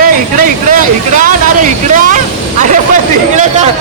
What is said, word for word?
इकडे इकडे इकडे अरे इकडे अरे पण इकडे का